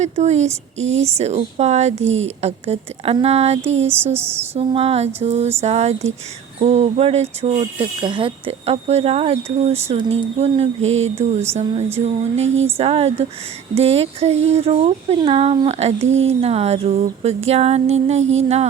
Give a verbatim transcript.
तू इस ईस उपाधि अकथ अनादि सुषुमाझु साधि को बड़ छोट कहत अपराधु सुनि गुण भेदु समझू नहीं साधु देख ही रूप नाम अधीना रूप ज्ञान नहीं ना